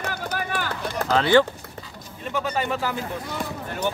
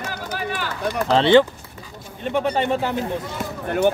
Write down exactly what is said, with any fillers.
Aliyop. Ilan pa ba tayo matamin, boss? Dalawa.